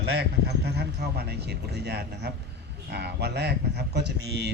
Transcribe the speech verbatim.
แรกนะครับถ้าท่านเข้ามาในเขตอุทยานนะครับวันแรกนะครับก็จะมี